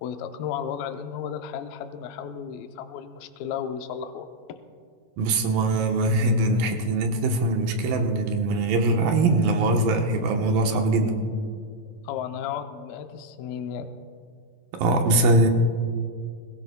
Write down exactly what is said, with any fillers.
ويتأقلموا على الوضع، لأن هو ده الحل لحد ما يحاولوا يفهموا إيه المشكلة ويصلحوها. بص، ما ما- حتة حتة إن أنت تفهم المشكلة من من غير عين لا مؤاخذة هيبقى الموضوع صعب جدا. طبعا هيقعد مئات السنين يعني. اه بس